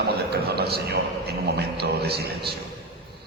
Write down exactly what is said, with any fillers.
Damos de perdón al Señor en un momento de silencio.